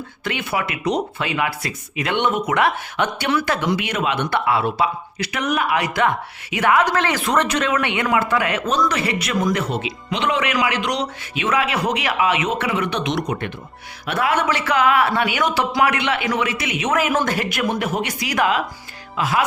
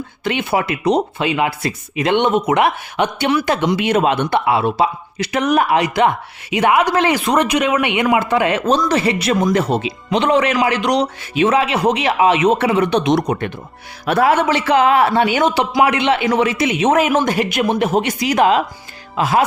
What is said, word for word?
Three forty to five not six ಇದೆಲ್ಲವೂ ಕೂಡ ಅತ್ಯಂತ ಗಂಭೀರವಾದಂಥ ಆರೋಪ. ಇಷ್ಟೆಲ್ಲ ಆಯ್ತಾ? ಇದಾದ ಮೇಲೆ ಈ ಸೂರಜ್ ರೇವಣ್ಣ ಏನು ಮಾಡ್ತಾರೆ, ಒಂದು ಹೆಜ್ಜೆ ಮುಂದೆ ಹೋಗಿ ಮೊದಲು ಅವ್ರು ಏನು ಮಾಡಿದ್ರು, ಇವರಾಗೆ ಹೋಗಿ ಆ ಯುವಕನ ವಿರುದ್ಧ ದೂರು ಕೊಟ್ಟಿದ್ರು. ಅದಾದ ಬಳಿಕ ನಾನೇನೋ ತಪ್ಪು ಮಾಡಿಲ್ಲ ಎನ್ನುವ ರೀತಿಯಲ್ಲಿ ಇವರೇ ಇನ್ನೊಂದು ಹೆಜ್ಜೆ ಮುಂದೆ ಹೋಗಿ ಸೀದಾ